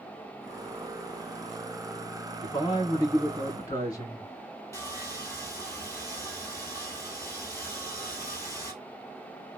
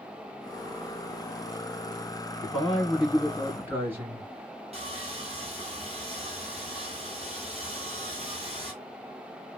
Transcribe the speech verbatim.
If I were to give up advertising,